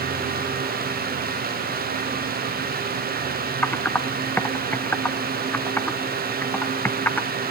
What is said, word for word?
(no speech)